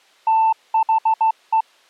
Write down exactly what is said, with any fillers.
(no speech)